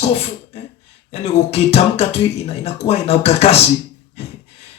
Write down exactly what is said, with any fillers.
askofu eh? Yaani ukitamka tu ina, inakuwa ina ukakasi